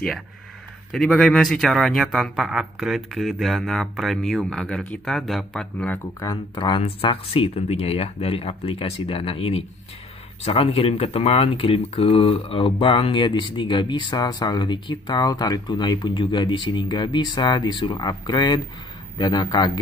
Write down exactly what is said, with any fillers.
ya. Jadi bagaimana sih caranya tanpa upgrade ke Dana Premium agar kita dapat melakukan transaksi tentunya ya dari aplikasi Dana ini. Misalkan kirim ke teman, kirim ke uh, bank ya, di sini nggak bisa, saldo digital, tarik tunai pun juga di sini nggak bisa, disuruh upgrade Dana K G